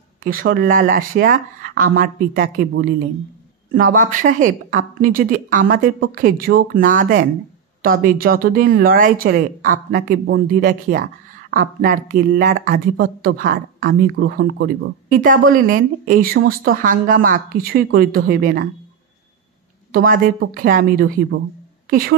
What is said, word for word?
কেশরলাল আসিয়া আমার পিতাকে বলিলেন, নবাব সাহেব, আপনি যদি আমাদের পক্ষে যোগ না দেন তবে যতদিন লড়াই চলে আপনাকে বন্দী রাখিয়া আপনার কেল্লার আধিপত্য ভার আমি গ্রহণ করিব। পিতা বলিলেন, এই সমস্ত হাঙ্গামা কিছুই করিতে হইবে না, তোমাদের পক্ষে আমি রহিব। কিশোর